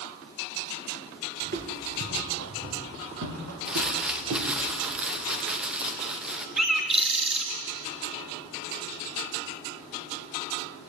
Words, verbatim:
(no speech)